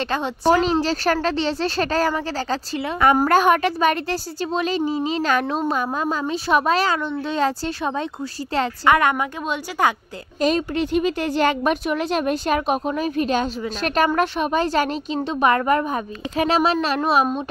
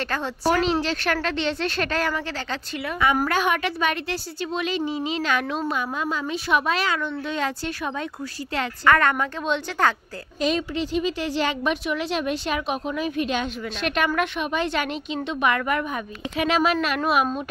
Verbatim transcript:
এটা হচ্ছে কোন ইনজেকশনটা দিয়েছে সেটাই আমাকে দেখাচ্ছিল। আমরা হঠাৎ বাড়িতে এসেছি বলেই নিনি, নানু, মামা, মামি সবাই আনন্দই আছে, সবাই খুশিতে আছে, আর আমাকে বলছে থাকতে। এই পৃথিবীতে যে একবার চলে যাবে সে আর কখনোই ফিরে আসবে না, সেটা আমরা সবাই জানি, কিন্তু বারবার ভাবি। এখানে আমার নানু আম্মু